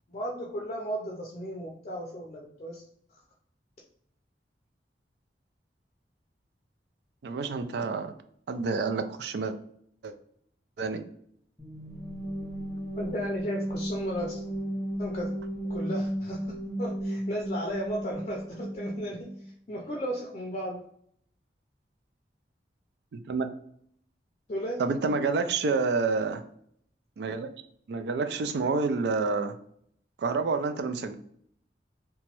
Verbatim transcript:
مواد كلها مواد تصميم وبتاع وشغل بالتويست. يا باشا انت حد قال لك خش مدني؟ كنت انا شايف قسم بس كانت كلها نازله عليا مطر انا اخترت مني، ما كله واثق من بعض. انت ما... تقول ايه؟ طب انت ما جالكش ما جالكش ما جالكش اسمه ايه الكهرباء، ولا انت اللي مسجل؟